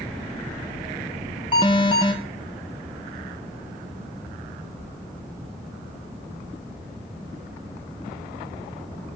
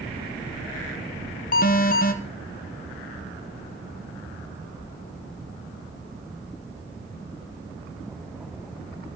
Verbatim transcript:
(no speech)